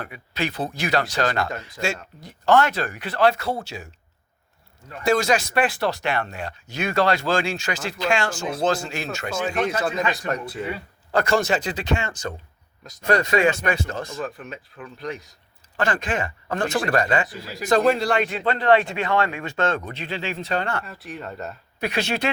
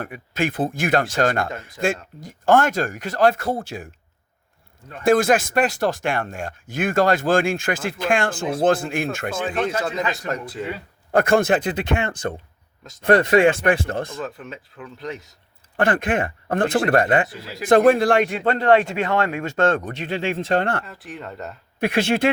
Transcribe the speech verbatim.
people, you don't turn up. Don't turn up. I do, because I've called you. No, there was asbestos down there. You guys weren't interested. Council wasn't interested. I've never spoke to you. I contacted the council for, for the asbestos. I work for Metropolitan Police. I don't care. I'm not talking about that. So when the lady, when the lady behind me was burgled, you didn't even turn up. How do you know that? Because you did.